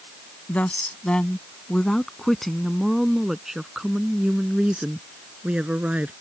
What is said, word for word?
Thus, then, without quitting the moral knowledge of common human reason, we have arrived